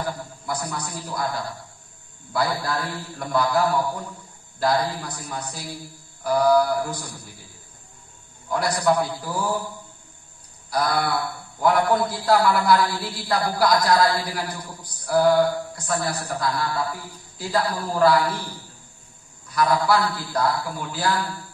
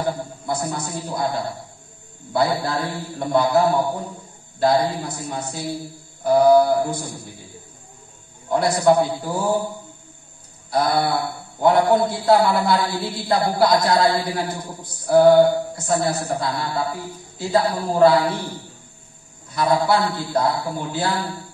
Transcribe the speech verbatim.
masing-masing itu ada, baik dari lembaga maupun dari masing-masing uh, dusun gitu. Oleh sebab itu, uh, walaupun kita malam hari ini kita buka acara ini dengan cukup uh, kesannya sederhana, tapi tidak mengurangi harapan kita kemudian